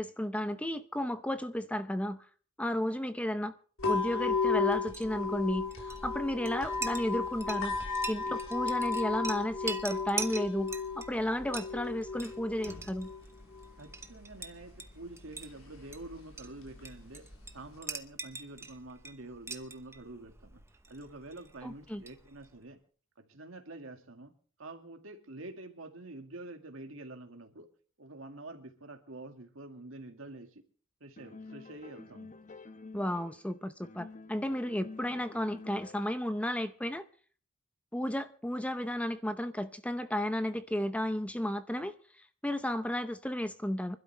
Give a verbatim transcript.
చేసుకుంటానికి ఎక్కువ మక్కువ చూపిస్తారు కదా! ఆ రోజు మీకేదన్నా ఉద్యోగరీత్యా వెళ్ళాల్సొచ్చిందనుకోండి, అప్పుడు మీరెలా దాన్ని ఎదుర్కుంటారు? ఇంట్లో పూజ అనేది ఎలా మేనేజ్ చేస్తారు? టైం లేదు. అప్పుడు ఎలాంటి వస్త్రాలు వేసుకొని పూజ చేస్తారు? ఖచ్చితంగా నేనైతే పూజ చేసేటప్పుడు దేవుడి రూమ్‌లోకి అడుగు పెట్టానంటే సాంప్రదాయంగా పంచె కట్టుకొని మాత్రం దేవుడు దేవుడి రూమ్‌లోకి అడుగు పెడతాను. అది ఒకవేళ ఒక ఐదు మినిట్స్ ఓకే. లేట్ అయినా సరే ఖచ్చితంగా అట్లే చేస్తాను. కాకపోతే లేట్ అయిపోతుంది ఉద్యోగరీత్యా బయటికెళ్ళాలనుకున్నప్పుడు ఒక 1 అవర్ బిఫోర్ ఆర్ రెండు అవర్స్ బిఫోర్ ముందే నిద్ర లేచి ఫ్రెష్ అయ్యి ఫ్రెష్ అయ్యి ఎళ్తాం. వావ్! సూపర్. సూపర్. అంటే మీరు ఎప్పుడైనా కానీ టై సమయం ఉన్నా లేకపోయినా పూజ పూజా విధానానికి మాత్రం ఖచ్చితంగా టైం అనేది కేటాయించి మాత్రమే మీరు సాంప్రదాయ దుస్తులు వేసుకుంటారు.